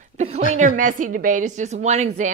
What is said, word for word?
The cleaner, messy debate is just one example.